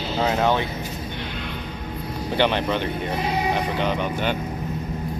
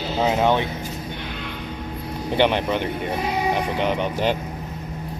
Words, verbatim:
Alright, Ollie. We got my brother here. I forgot about that.